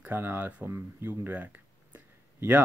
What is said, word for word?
Kanal vom Jugendwerk. Ja.